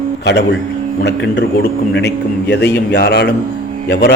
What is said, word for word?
கடவுள் உனக்கென்று கொடுக்கும் நினைக்கும் எதையும் யாராலும் எவரால்